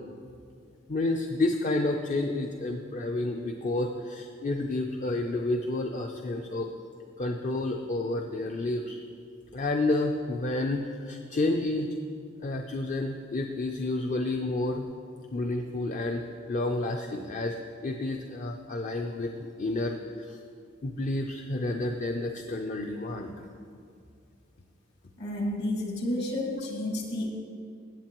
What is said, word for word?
Means this kind of change is empowering because it gives an individual a sense of control over their lives. And uh, when change is uh, chosen, it is usually more meaningful and long lasting as it is uh, aligned with inner beliefs rather than the external demand. And the situation changed the